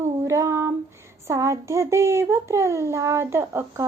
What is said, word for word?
Sadhyadev Pralhad Aka